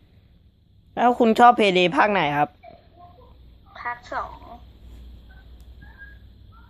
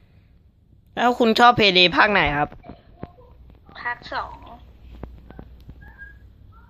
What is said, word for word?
แล้วคุณชอบเพย์เดย์ภาคไหนครับภาคสอง